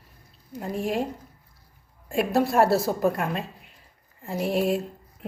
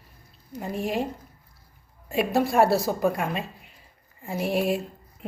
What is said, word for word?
आणि हे एकदम साधं सोपं काम आहे आणि